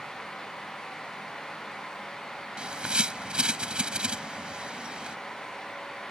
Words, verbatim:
(no speech)